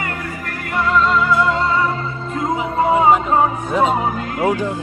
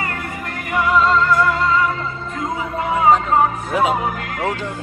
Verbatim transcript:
Udah, udah.